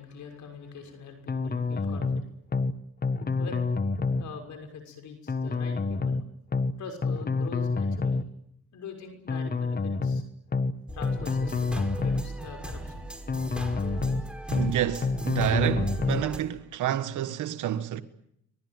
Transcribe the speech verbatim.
Clear communication help people feel confident. When uh, benefits reach the right people, trust go- grows naturally. Do you think direct benefits transfer system reduce uh, corruption? Yes, direct benefit transfer systems